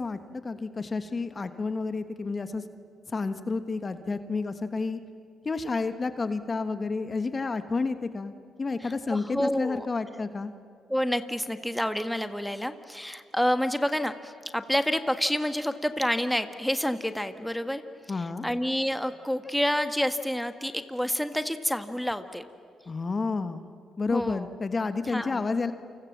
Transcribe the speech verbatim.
वाटतं का की कशाशी आठवण वगैरे येते की म्हणजे असं सांस्कृतिक, आध्यात्मिक असं काही किंवा शाळेतल्या कविता वगैरे याची काही आठवण येते का? किंवा एखादा संकेत हो. असल्यासारखं वाटतं का? हो, नक्कीच, नक्कीच आवडेल मला बोलायला. अ, म्हणजे बघा ना, आपल्याकडे पक्षी म्हणजे फक्त प्राणी नाहीत, हे संकेत आहेत, बरोबर? हां. आणि अ, कोकिळा जी असते ना, ती एक वसंताची चाहूल लावते. हां, हो. बरोबर. त्याच्या आधी त्यांचे हां. आवाज यायला